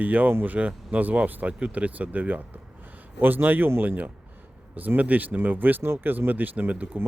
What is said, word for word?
Я вам вже назвав статтю тридцять дев'яту. Ознайомлення з медичними висновками, з медичними документами.